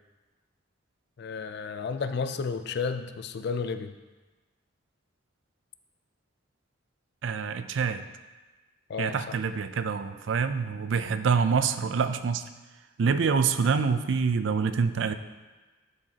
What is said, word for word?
آه، عندك مصر وتشاد والسودان وليبيا. آه تشاد. هي اه تحت صح. ليبيا كده وفاهم وبيحدها مصر، لا مش مصر، ليبيا والسودان وفي دولتين تقريبا.